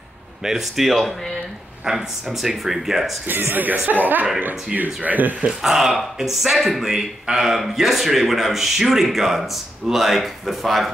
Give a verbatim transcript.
Made of steel. Oh, man. I'm, I'm saying for your guests, because this is a guest wall for anyone to use, right? Uh, and secondly, um, yesterday when I was shooting guns, like the five